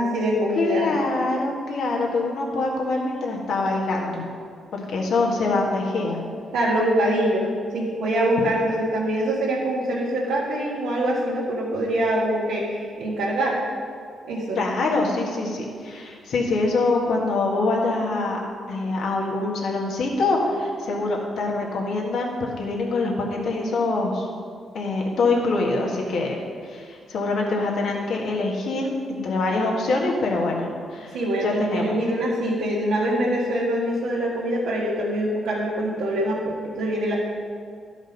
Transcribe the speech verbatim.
así de comida. Claro, claro, que uno pueda comer mientras está bailando, porque eso se bandejea. Ah, los bocadillos. Sí, voy a buscar entonces también. Eso sería como un servicio de catering o algo así, ¿no? Que uno podría como que encargar. Eso. Claro, sí, sí, sí. Sí, sí, eso cuando vos vayas a, eh, a algún saloncito, seguro te recomiendan porque vienen con los paquetes esos, eh, todo incluido, así que seguramente vas a tener que elegir entre varias opciones, pero bueno, Sí, voy a ya tener que tenemos. elegir una cita y de una vez me resuelvo en eso de la comida para yo también buscarme con todo lo demás, porque entonces viene la